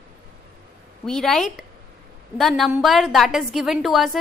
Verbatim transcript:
We write the number that is given to us